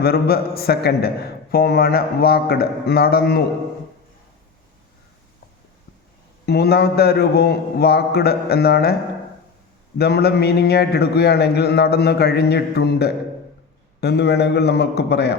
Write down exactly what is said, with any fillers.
Verb second ഫോമാണ് walked, നടന്നു. മൂന്നാമത്തെ രൂപവും വാക്ക്ഡ് എന്നാണ്. നമ്മൾ മീനിങ് ആയിട്ട് എടുക്കുകയാണെങ്കിൽ നടന്നു കഴിഞ്ഞിട്ടുണ്ട് എന്ന് വേണമെങ്കിൽ നമുക്ക് പറയാം.